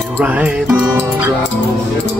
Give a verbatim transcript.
Right around